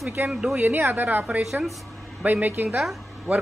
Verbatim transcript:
We can do any other operations by making the